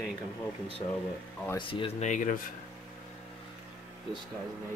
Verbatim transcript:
think, I'm hoping so, but all I see is negative. This guy's negative.